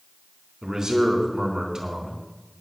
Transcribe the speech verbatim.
"The reserve," murmured Tom.